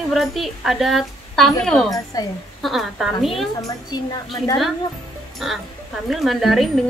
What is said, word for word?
Berarti ada Tamil, bahasa ya? Uh -uh, Tamil, Tamil sama Cina, Mandarin. Cina, uh -uh, Tamil, Mandarin hmm. dengan